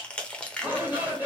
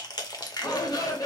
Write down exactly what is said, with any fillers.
(no speech)